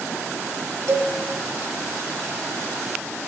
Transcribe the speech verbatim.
(no speech)